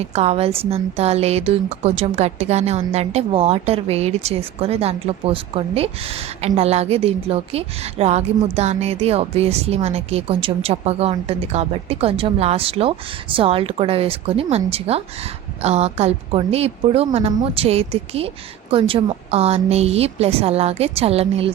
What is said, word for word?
మీకు కావాల్సినంత లేదు ఇంకా కొంచెం గట్టిగానే ఉందంటే వాటర్ వేడి చేసుకొని దాంట్లో పోసుకోండి. అండ్ అలాగే దీంట్లోకి రాగి ముద్ద అనేది ఆబ్వియస్లీ మనకి కొంచెం చప్పగా ఉంటుంది కాబట్టి కొంచెం లాస్ట్లో సాల్ట్ కూడా వేసుకొని మంచిగా కలుపుకోండి. ఇప్పుడు మనము చేతికి కొంచెం నెయ్యి ప్లస్ అలాగే చల్ల నీళ్ళు